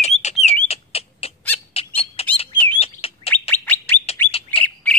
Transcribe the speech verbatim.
(no speech)